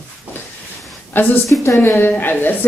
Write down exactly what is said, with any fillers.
Also es gibt eine... Also